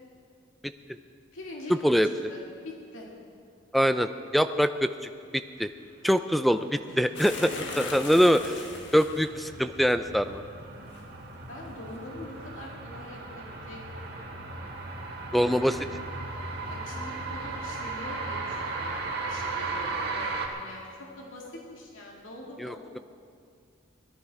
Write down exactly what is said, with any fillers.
Bitti. Çöp oluyor hepsi. karıştı. Bitti. Aynen. Yaprak kötü çıktı. Bitti. Çok tuzlu oldu. Bitti. Anladın mı? Çok büyük bir sıkıntı yani sarma. Ben dolmanın bu kadar kolay yapabileceğini, Dolma basit. içinde falan bir şeyler oluşturup bir şeyler yapmak. Yani çok da basitmiş yani. Dolma Yok yok.